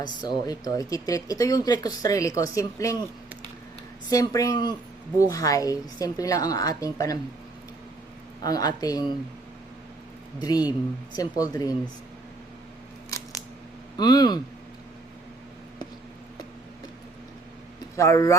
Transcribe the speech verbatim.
So, ito, ititreat. Ito yung treat ko sa sarili ko. Simpleng, simpleng buhay. Simple lang ang ating panam, ang ating dream. Simple dreams. Mmm. Sarap.